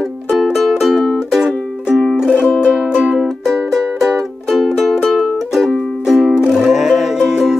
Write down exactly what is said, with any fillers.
There is